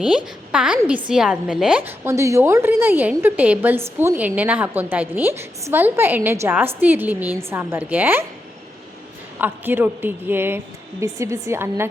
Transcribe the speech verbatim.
PAN ಬಿಸಿ ಆದಮೇಲೆ ಒಂದು ಏಳರಿಂದ ಎಂಟು ಟೇಬಲ್ ಸ್ಪೂನ್ ಎಣ್ಣೆನ ಹಾಕ್ಕೊತಾ ಇದ್ದೀನಿ. ಸ್ವಲ್ಪ ಎಣ್ಣೆ ಜಾಸ್ತಿ ಇರಲಿ ಮೀನು ಸಾಂಬಾರಿಗೆ. ಅಕ್ಕಿ ರೊಟ್ಟಿಗೆ, ಬಿಸಿ ಬಿಸಿ ಅನ್ನ